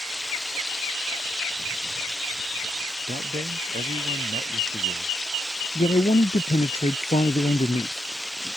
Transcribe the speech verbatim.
That day, everyone met with the wolves. Yet I wanted to penetrate farther underneath.